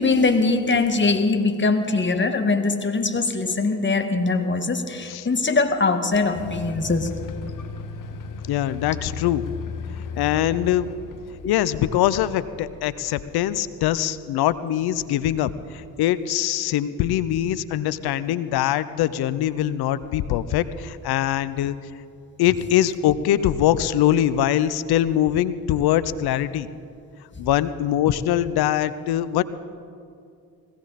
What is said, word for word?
Between the NEET and J E E become clearer when the students was listening their inner voices instead of outside opinions. Yeah, that's true. And uh, yes, because of act- acceptance does not means giving up. It simply means understanding that the journey will not be perfect, and uh, it is okay to walk slowly while still moving towards clarity. One emotional that uh, one